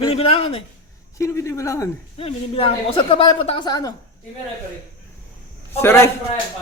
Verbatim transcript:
Binibilangan eh. Sino binibilangan? Eh, binibilangan mo. Saan ka ba? Punta ka sa ano? Team referee. Sir,